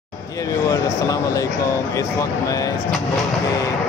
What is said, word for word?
Dear viewers, अस्सलाम वालेकुम। इस वक्त मैं इस्तांबुल के